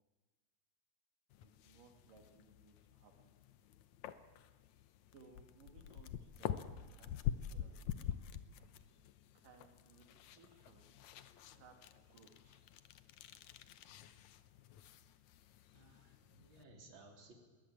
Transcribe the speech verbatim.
most likely happen. So moving on to the time restriction start growth. Yes, I'll say